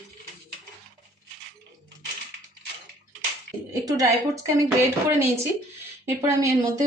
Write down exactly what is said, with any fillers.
একটু ড্রাই ফ্রুটসকে আমি গ্রেট করে নিয়েছি। এরপর আমি এর মধ্যে